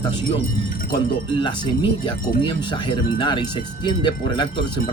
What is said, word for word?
Cuando la semilla comienza a germinar y se extiende por el acto de sembrar